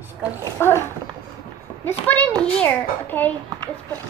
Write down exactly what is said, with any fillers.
Let's go. Uh, let's put in here, okay? Let's put.